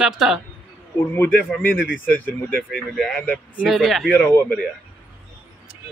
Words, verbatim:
ثابته. والمدافع مين اللي يسجل؟ المدافعين اللي عندنا بصفه كبيره هو مرياح.